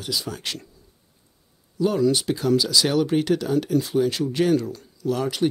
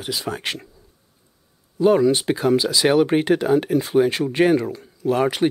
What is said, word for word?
satisfaction. Lawrence becomes a celebrated and influential general, largely